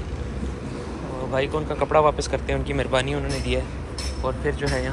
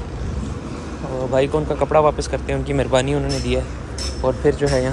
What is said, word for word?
और भाई को उनका कपड़ा वापस करते हैं, उनकी मेहरबानी उन्होंने दिया है। और फिर जो है